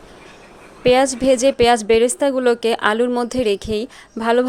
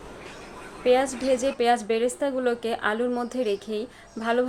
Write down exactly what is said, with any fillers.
পেঁয়াজ ভেজে পেঁয়াজ বেরেস্তাগুলোকে আলুর মধ্যে রেখেই ভালো